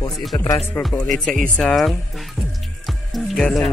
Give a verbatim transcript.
Tapos ita-transfer ko ulit sa isang galon